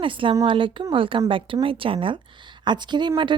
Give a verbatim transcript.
আসসালামু আলাইকুম, welcome back to my channel. আজকের এই মাটন